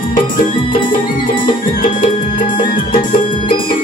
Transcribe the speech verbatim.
(no speech)